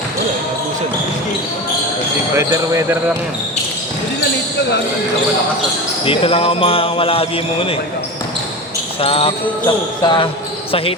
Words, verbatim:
Wala, nabusan. Kasi weather-weather lang yun. Hindi na late ka lang. Dito lang ako mga malagi muna eh. Sa, sa, sa, sa hit